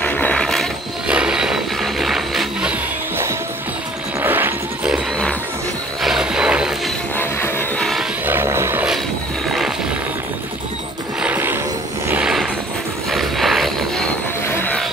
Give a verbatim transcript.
(no speech)